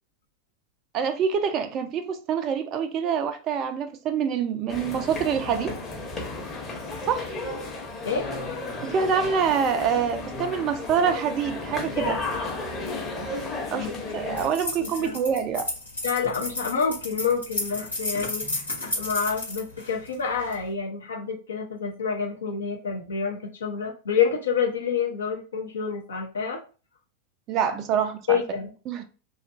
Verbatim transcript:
أنا في كده ك كان في فستان غريب أوي كده، واحدة عاملاه فستان من ال من ماساطر الحديد. صح؟ إيه؟ كان في واحدة عاملة آآ فستان من مسطرة الحديد، حاجة كده. أص أو أنا ممكن يكون بيتهيأ لي بقى. لا، لأ، مش ع ممكن، ممكن بس يعني ما أعرفش، بس كان في بقى يعني حبّة كده فساتين عجبتني اللي هي بتاعة بريانكا تشوبرا، بريانكا تشوبرا دي اللي هي اتجوزت نيك جونس، عارفاها؟ لأ، بصراحة مش عارفاها.